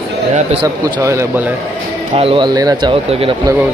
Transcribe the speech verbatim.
यहाँ पे सब कुछ अवेलेबल है। हाल वाल लेना चाहो तो लेकिन अपना को